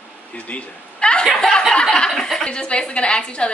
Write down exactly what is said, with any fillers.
He's D J. We're just basically gonna ask each other